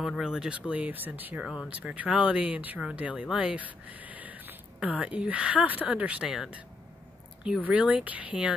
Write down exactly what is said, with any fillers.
own religious beliefs, into your own spirituality, into your own daily life, uh, you have to understand you really can't